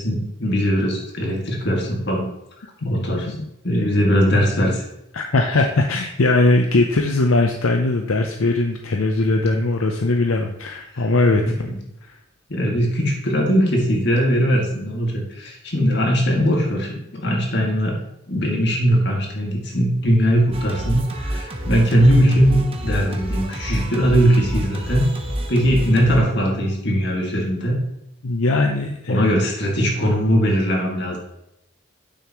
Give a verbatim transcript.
biliyoruz. Elektrik versin falan. O tarz. E, bize biraz ders versin. Yani getirirsin Einstein'ı da ders verin tenezzül eder mi orasını bilemem. Ama evet. Yani biz küçük bir adım kesinlikle veriversin. Ne olacak? Şimdi Einstein boş ver. Şimdi Einstein'la benim işim yok. Einstein gitsin dünyayı kurtarsın. Ben kendi ülkem derdindeyim. Küçücük bir ada ülkesiyiz zaten. Peki ne taraflardayız dünya üzerinde? Yani Ona göre stratejik konumumu belirlemem lazım.